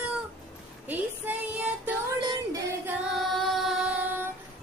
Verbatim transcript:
యేసయ్య తోడుండగా